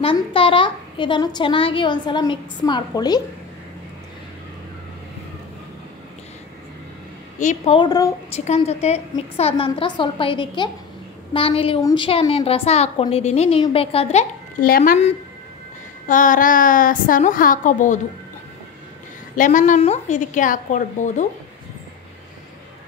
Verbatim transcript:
ನಂತರ ಇದನ್ನು ಚೆನ್ನಾಗಿ ಒಂದು ಸಲ ಮಿಕ್ಸ್ ಮಾಡ್ಕೊಳ್ಳಿ. ಈ ಪೌಡ್ರು ಚಿಕನ್ ಜೊತೆ ಮಿಕ್ಸ್ ಆದ ನಂತರ ಸ್ವಲ್ಪ ಇದಕ್ಕೆ ನಾನಿಲ್ಲಿ ಹುಣಸೆ ಹಣ್ಣಿನ ರಸ ಹಾಕ್ಕೊಂಡಿದ್ದೀನಿ. ನೀವು ಬೇಕಾದರೆ ಲೆಮನ್ ರಸನೂ ಹಾಕೋಬೋದು, ಲೆಮನನ್ನು ಇದಕ್ಕೆ ಹಾಕ್ಕೊಳ್ಬೋದು.